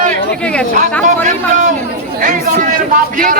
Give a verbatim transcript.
তারপরে